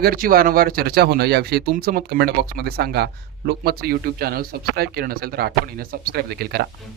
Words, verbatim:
घरची वारंवार चर्चा होणं याविषयी तुमचं मत कमेंट बॉक्समध्ये सांगा. लोकमतचं यूट्यूब चॅनल सबस्क्राईब केलं नसेल तर आठवणीने सबस्क्राईब देखील करा.